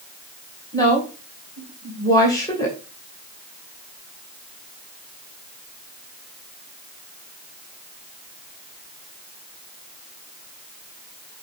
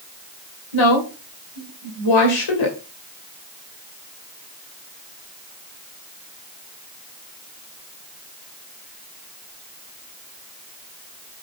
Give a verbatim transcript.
No. Why should it?